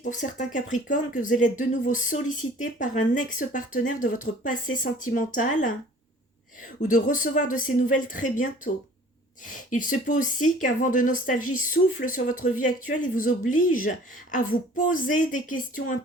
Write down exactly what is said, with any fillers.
Pour certains Capricornes, que vous allez être de nouveau sollicité par un ex-partenaire de votre passé sentimental ou de recevoir de ces nouvelles très bientôt. Il se peut aussi qu'un vent de nostalgie souffle sur votre vie actuelle et vous oblige à vous poser des questions importantes.